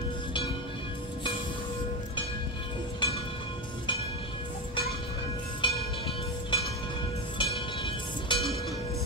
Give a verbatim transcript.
(no speech)